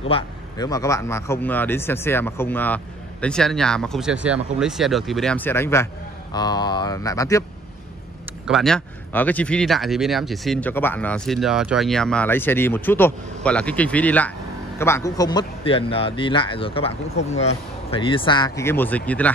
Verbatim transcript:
các bạn. Nếu mà các bạn mà không đến xem xe mà không đánh xe đến nhà mà không xem xe mà không lấy xe được thì bên em sẽ đánh về uh, lại bán tiếp các bạn nhé. Uh, cái chi phí đi lại thì bên em chỉ xin cho các bạn uh, xin uh, cho anh em uh, lấy xe đi một chút thôi, gọi là cái kinh phí đi lại. Các bạn cũng không mất tiền uh, đi lại, rồi các bạn cũng không uh, phải đi xa khi cái mùa dịch như thế này.